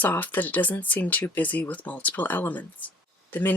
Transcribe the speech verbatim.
off that it doesn't seem too busy with multiple elements. The mini